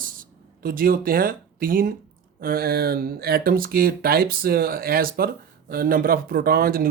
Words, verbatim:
तो ये होते हैं तीन एटम्स के types as per number of protons,